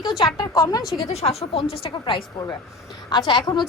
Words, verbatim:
কেউ চারটার কম নেন সেক্ষেত্রে সাতশো পঞ্চাশ টাকা প্রাইস পড়বে। আচ্ছা এখন হচ্ছে